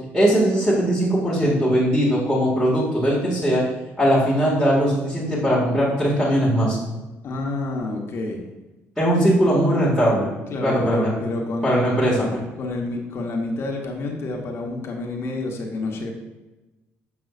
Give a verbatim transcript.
ese setenta y cinco por ciento vendido como producto del que sea, a la final da lo suficiente para comprar tres camiones más. Ah, ok. Es un círculo muy rentable, Claro, claro, para pero, la, pero con para la el, empresa, pues. con el, mi- con la mitad del camión te da para un camión y medio, o sea que no llega.